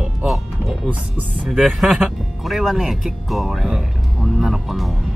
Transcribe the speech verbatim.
あ、お、おすすめで。これはね、結構俺、うん、女の子の